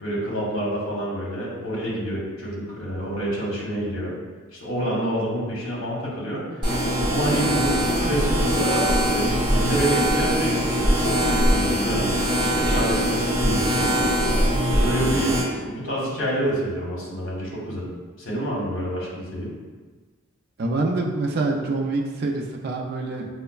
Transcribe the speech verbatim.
Böyle klaplarda falan böyle oraya gidiyor çocuk, e, oraya çalışmaya gidiyor. İşte oradan da o adamın peşine falan takılıyor. Ama hani bu tarz hikayeleri de seviyorum aslında. Bence çok güzel. Senin var mı böyle başka bir sevdiğin? Ya ben de mesela John Wick serisi falan böyle